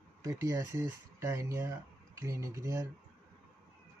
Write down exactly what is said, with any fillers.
pityriasis, tinea, clinigrere,